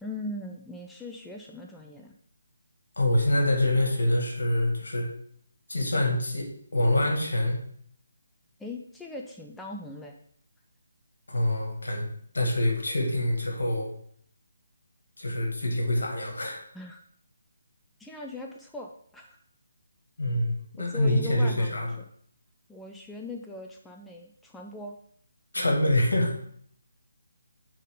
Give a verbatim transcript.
嗯，你是学什么专业的？哦，我现在在这边学的是就是计算机网络安全。诶，这个挺当红的。嗯，感，但是也不确定之后就是具体会咋样。听上去还不错。嗯，我那那你以前是作为一个外学啥的？行来说，我学那个传媒传播。传媒。